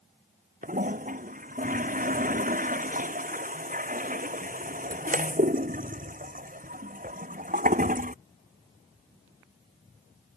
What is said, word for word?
(no speech)